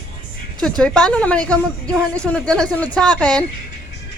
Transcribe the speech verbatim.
Chuchoy, paano naman ikaw, Johan, isunod ka ng sunod sa akin?